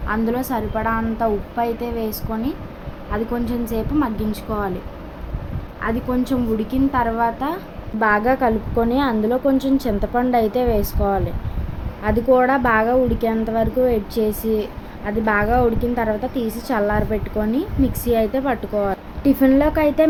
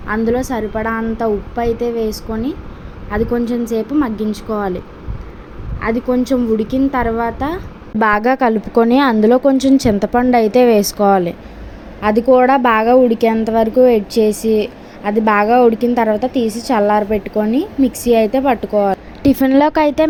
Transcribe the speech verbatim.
అందులో సరిపడా అంత ఉప్పు అయితే వేసుకొని అది కొంచెం సేపు మగ్గించుకోవాలి. అది కొంచెం ఉడికిన తర్వాత బాగా కలుపుకొని అందులో కొంచెం చింతపండు అయితే వేసుకోవాలి. అది కూడా బాగా ఉడికేంత వరకు వెయిట్ చేసి అది బాగా ఉడికిన తర్వాత తీసి చల్లారి పెట్టుకొని మిక్సీ అయితే పట్టుకోవాలి. టిఫిన్లోకి అయితే